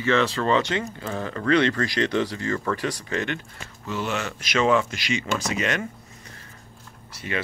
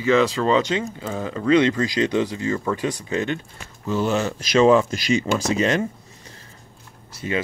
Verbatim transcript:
you guys for watching. Uh, I really appreciate those of you who participated. We'll uh, show off the sheet once again. See you guys.